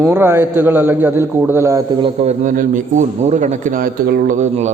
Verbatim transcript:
നൂറ് ആയത്തുകൾ അല്ലെങ്കിൽ അതിൽ കൂടുതൽ ആയത്തുകളൊക്കെ വരുന്നതിൽ മിഊൻ നൂറ് കണക്കിന് ആയത്തുകൾ ഉള്ളത് എന്നുള്ളതാണ്.